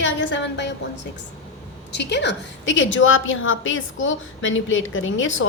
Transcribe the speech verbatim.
आ गया seven pi upon six, ठीक है ना। देखिए जो आप यहाँ पे इसको मैनिपुलेट करेंगे